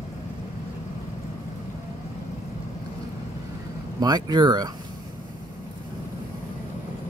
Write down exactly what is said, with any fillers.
Mike Jura.